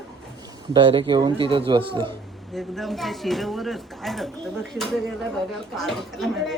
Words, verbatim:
Direct येऊन तिथेच बसले. एकदम त्या शिरेवरच काय रक्त बक्षीस गेला.